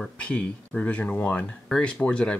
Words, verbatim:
or P, revision one. Various boards that I've